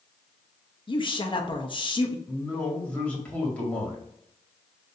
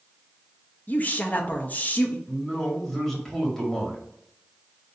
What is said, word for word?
You shut up or I'll shoot. No, there's a pull at the line.